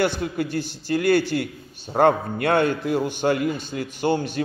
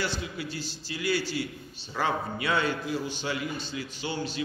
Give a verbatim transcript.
несколько десятилетий сравняет Иерусалим с лицом земли.